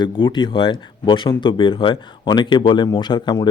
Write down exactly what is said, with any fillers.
গুটি হয়, বসন্ত বের হয়, অনেকে বলে মশার কামড়ে